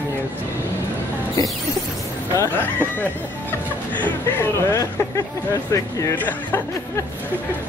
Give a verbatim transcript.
Mute. That's so cute.